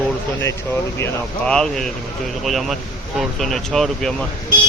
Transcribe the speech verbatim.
સોળસો ને છ રૂપિયાનો ભાવ છે. તમે જોઈ શકો છો આમાં સોળસો ને છ રૂપિયામાં